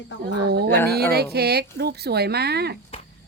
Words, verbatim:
โอ้โหวันนี้ได้เค้กรูปสวยมาก